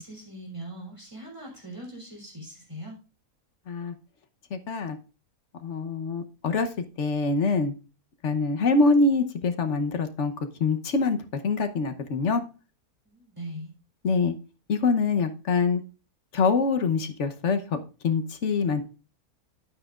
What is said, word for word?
있으시면 혹시 하나 들려주실 수 있으세요? 아 제가 어 어렸을 때는 그러니까는 할머니 집에서 만들었던 그 김치만두가 생각이 나거든요. 네. 네. 이거는 약간 겨울 음식이었어요. 겨 김치만